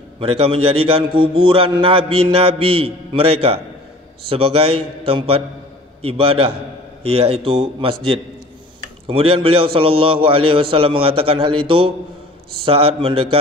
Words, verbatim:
Mereka menjadikan kuburan nabi-nabi mereka sebagai tempat ibadah, yaitu masjid. Kemudian beliau sallallahu alaihi wasallam mengatakan hal itu saat mendekati